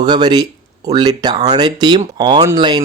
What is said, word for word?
முகவரி உள்ளிட்ட அனைத்தையும் ஆன்லைன்